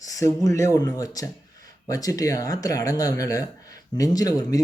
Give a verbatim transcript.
செவுல்லே ஒன்று வச்சேன். வச்சுட்டு என் ஆத்திரம் அடங்காதனால நெஞ்சில் ஒரு மிதி